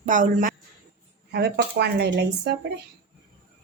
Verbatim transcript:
બાઉલમાં હવે પકવાન લઈ લઈશું આપણે.